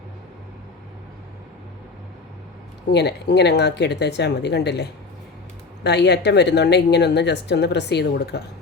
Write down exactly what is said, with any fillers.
ഇങ്ങനെ ഇങ്ങനെ അങ്ങാക്കി എടുത്ത് വെച്ചാൽ മതി. കണ്ടില്ലേ, ഈ അറ്റം വരുന്നുണ്ടെങ്കിൽ ഇങ്ങനെ ഒന്ന് ജസ്റ്റ് ഒന്ന് പ്രസ് ചെയ്ത് കൊടുക്കുക.